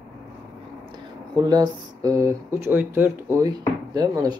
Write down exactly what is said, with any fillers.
Xullas, uch oy, to'rt oyda mana shu